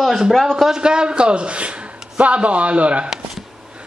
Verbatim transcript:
Coso, bravo, coso, bravo, coso. Va bene allora.